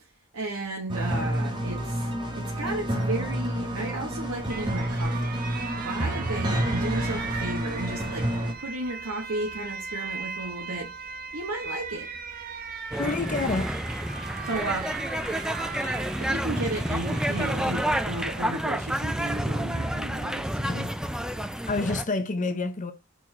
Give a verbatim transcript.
And uh, it's it's got its very. I also like it in my coffee. Buy a thing, do yourself a favor, and just like put it in your coffee, kind of experiment with it a little bit. You might like it. Where do you get it? So about. You can get it. I was just thinking maybe I could.